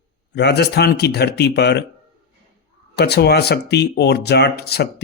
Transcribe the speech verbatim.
राजस्थान की धरती पर कछवा शक्ति और जाट शक्ति